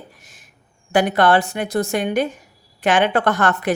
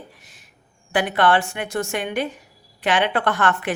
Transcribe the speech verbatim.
దానికి కావాల్సినవి చూసేయండి. క్యారెట్ ఒక హాఫ్ కేజీ